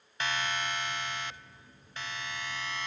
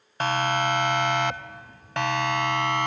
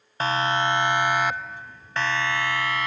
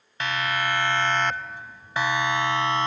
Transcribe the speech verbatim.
(no speech)